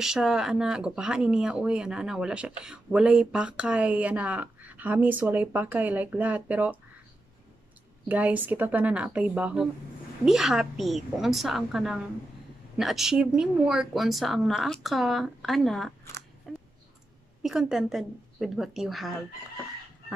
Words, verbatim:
siya ana gopahani niya oy ana ana wala siya walay pakay ana hamis walay pakay like that. Pero guys, kita tanan na atay bahok. Be happy kung unsa ang kanang na-achieve ni more, kung unsa ang naaka ana. Be contented with what you have.